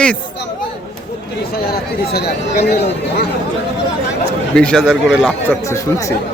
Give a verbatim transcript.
বিশ হাজার করে লাভ চাচ্ছে শুনছি।